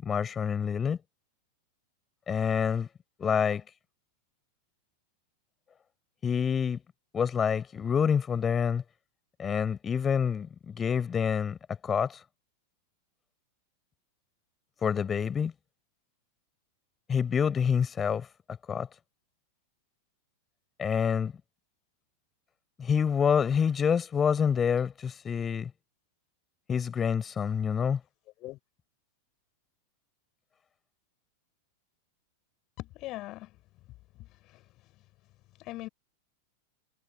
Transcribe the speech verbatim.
Marshall and Lily, and like he was like rooting for them and even gave them a cot for the baby. He built himself a cot, and he was he just wasn't there to see his grandson, you know. Yeah, I mean,